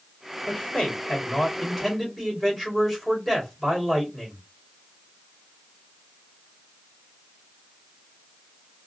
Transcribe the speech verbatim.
But fate had not intended the adventurers for death by lightning.